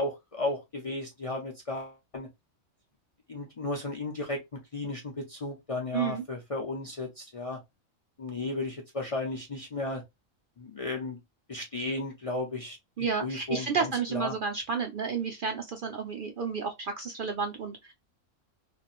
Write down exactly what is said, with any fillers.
auch auch gewesen. Die haben jetzt gar keine in nur so 'n indirekten klinischen Bezug dann, ja, Mhm. für für uns jetzt, ja. Ne, würde ich jetzt wahrscheinlich nicht mehr, ähm, bestehen, glaube ich, die Ja, ich Prüfung, finde das ganz nämlich immer so klar. ganz spannend, ne? Inwiefern ist das dann irgendwie irgendwie auch praxisrelevant und